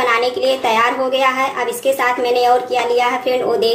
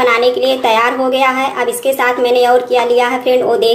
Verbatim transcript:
बनाने के लिए तैयार हो गया है। अब इसके साथ मैंने और क्या लिया है फ्रेंड वो देख